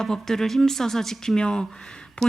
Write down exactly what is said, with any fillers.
법들을 힘써서 지키며